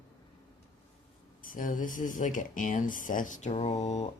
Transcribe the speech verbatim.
So this is like an ancestral